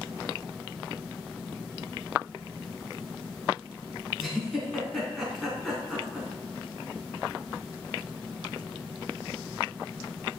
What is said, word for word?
(no speech)